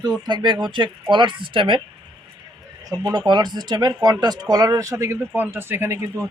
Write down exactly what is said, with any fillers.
তো থাকবে হচ্ছে কলার সিস্টেমের, সম্পূর্ণ কলার সিস্টেমের কন্ট্রাস্ট কলারের সাথে কিন্তু কন্ট্রাস্ট এখানে কিন্তু